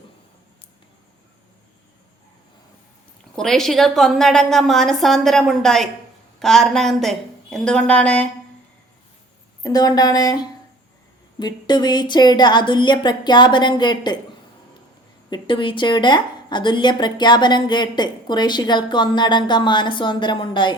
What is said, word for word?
ഖുറൈശികൾക്ക് ഒന്നടങ്കം മാനസാന്തരമുണ്ടായി. കാരണം എന്ത് എന്തുകൊണ്ടാണ് എന്തുകൊണ്ടാണ് വിട്ടുവീഴ്ചയുടെ അതുല്യ പ്രഖ്യാപനം കേട്ട് വിട്ടുവീഴ്ചയുടെ അതുല്യ പ്രഖ്യാപനം കേട്ട് ഖുറൈശികൾക്ക് ഒന്നടങ്കം മാനസാന്തരമുണ്ടായി.